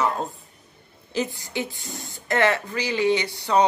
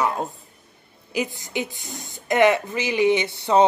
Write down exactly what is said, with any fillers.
It's it's uh, really so